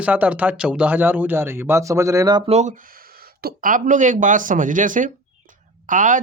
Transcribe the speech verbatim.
साथ अर्थात चौदह हजार हो जा रही है। बात समझ रहे हैं ना आप लोग। तो आप लोग एक बात समझ, जैसे आज